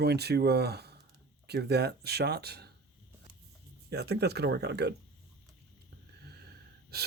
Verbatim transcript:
I'm going to uh, give that a shot. Yeah, I think that's going to work out good.